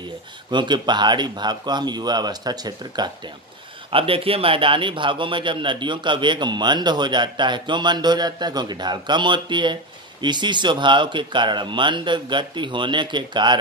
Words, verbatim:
है, क्योंकि पहाड़ी भाग को हम युवा अवस्था क्षेत्र कहते हैं। अब देखिए मैदानी भागों में जब नदियों का वेग मंद हो जाता है, क्यों मंद हो जाता है? क्योंकि ढाल कम होती है। इसी स्वभाव के कारण मंद गति होने के कारण